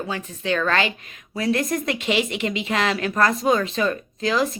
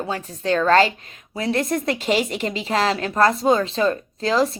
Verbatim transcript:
once it's there, right? When this is the case, it can become impossible or so it feels